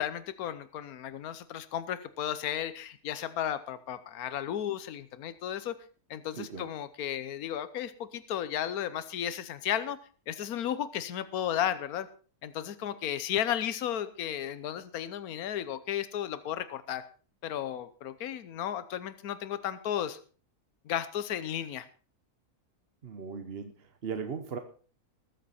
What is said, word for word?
realmente con, con algunas otras compras que puedo hacer, ya sea para, para, para pagar la luz, el internet y todo eso. Sí, Entonces, claro. como que digo, ok, es poquito, ya lo demás sí es esencial, ¿no? Este es un lujo que sí me puedo dar, ¿verdad? Entonces, como que sí analizo que en dónde se está yendo mi dinero y digo, ok, esto lo puedo recortar. Pero, pero ok, no, actualmente no tengo tantos gastos en línea. Muy bien. ¿Y algún fra